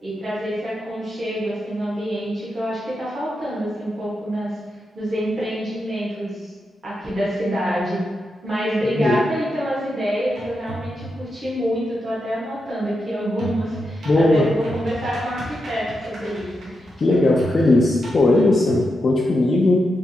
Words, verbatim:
e trazer esse aconchego, assim, no ambiente que eu acho que está faltando, assim, um pouco nas, nos empreendimentos aqui da cidade. Mas obrigada aí pelas ideias, eu realmente curti muito, estou até anotando aqui algumas. Boa. Às vezes eu vou conversar com o arquiteto sobre isso. Que legal, fico feliz. Pô, é isso, conte comigo.